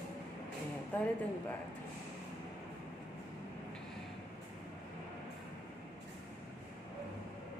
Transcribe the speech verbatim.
É, better than bad.